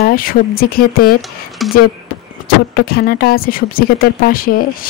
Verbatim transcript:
সবজি ক্ষেতের যে ছোট্ট খেনাটা আছে সবজি ক্ষেতের পাশে